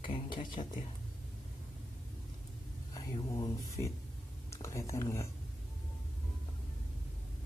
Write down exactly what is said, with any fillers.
kayak yang cacat ya. I won't fit, kelihatan nggak?